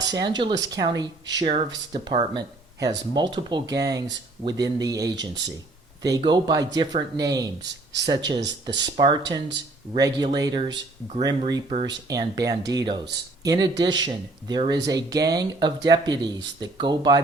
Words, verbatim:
Los Angeles County Sheriff's Department has multiple gangs within the agency. They go by different names, such as the Spartans, Regulators, Grim Reapers, and Bandidos. In addition, there is a gang of deputies that go by